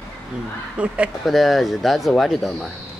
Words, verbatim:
嗯，不得日到日挖就到嘛。